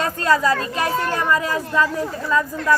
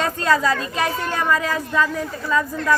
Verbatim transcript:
ऐसी आज़ादी क्या इसीलिए हमारे अजदाद ने इनकलाब जिंदा